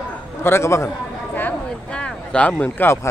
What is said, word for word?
เท่าไรก็บ้างกันสามหมื่นเก้าสามหมื่นเก้าพัน